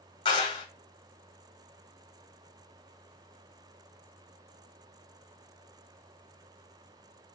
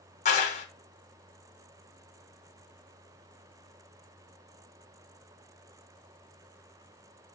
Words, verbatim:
(no speech)